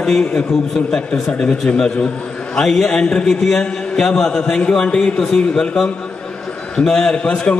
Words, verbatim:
खूबसूरत एक्टर साडे विच मौजूद आई है, एंटर की है। क्या बात है, थैंक यू आंटी, तुसी वेलकम। मैं रिक्वेस्ट करूँ